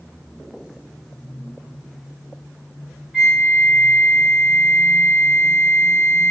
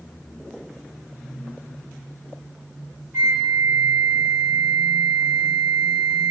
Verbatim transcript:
(no speech)